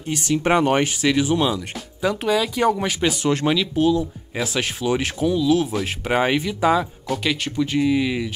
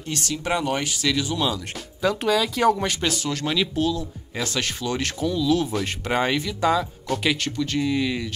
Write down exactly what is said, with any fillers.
e sim para nós, seres humanos. Tanto é que algumas pessoas manipulam essas flores com luvas para evitar qualquer tipo de